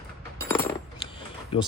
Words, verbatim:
有